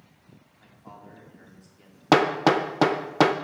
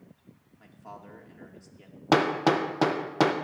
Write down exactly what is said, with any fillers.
like a father enters the end of the